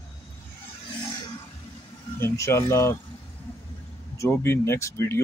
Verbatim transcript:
इंशाल्लाह जो भी नेक्स्ट वीडियो